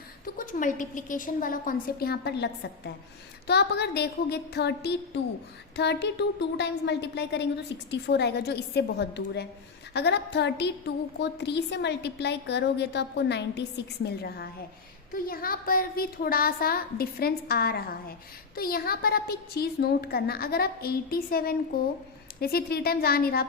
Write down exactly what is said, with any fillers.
तो कुछ मल्टीप्लिकेशन वाला कॉन्सेप्ट यहाँ पर लग सकता है। तो आप अगर देखोगे thirty two thirty two two times multiply करेंगे तो सिक्सटी फोर आएगा, जो इससे बहुत दूर है। अगर आप थर्टी टू को थ्री से मल्टीप्लाई करोगे तो आपको नाइन्टी सिक्स मिल रहा है। तो यहाँ पर भी थोड़ा सा डिफरेंस आ रहा है। तो यहाँ पर आप एक चीज़ नोट करना, अगर आप सत्तासी को जैसे थ्री टाइम्स आ नहीं रहा, आप